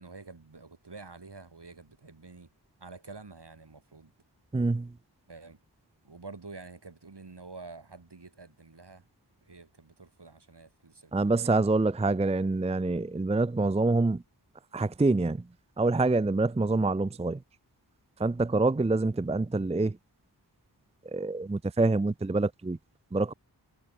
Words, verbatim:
وهي كانت كنت باقي عليها وهي كانت بتحبني على كلامها يعني المفروض. مم. فاهم. وبرضه يعني هي كانت بتقول ان هو حد جه يتقدم لها، هي كانت بترفض عشان هي لسه انا بس بتحبه. عايز اقول لك حاجه، لان يعني البنات معظمهم حاجتين يعني. اول حاجه ان البنات معظمهم عقلهم صغير، فانت كراجل لازم تبقى انت اللي ايه، آه، متفاهم، وانت اللي بالك طويل. ده رقم